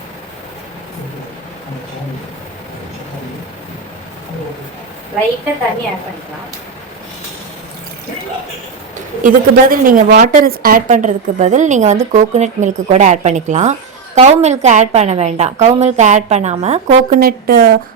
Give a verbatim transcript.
லைட்டாக தண்ணி ஆட் பண்ணிக்கலாம். இதுக்கு பதில் நீங்கள் வாட்டர் ஆட் பண்ணுறதுக்கு பதில் நீங்கள் வந்து கோகோனட் மில்க்கு கூட ஆட் பண்ணிக்கலாம். கவு மில்க் ஆட் பண்ண வேண்டாம். கவு மில்க் ஆட் பண்ணாமல் கோகோனட்